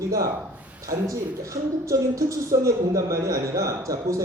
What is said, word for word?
우리가 단지 이렇게 한국적인 특수성의 공단만이 아니라 자 보세요.